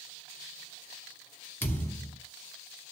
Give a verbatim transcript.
(no speech)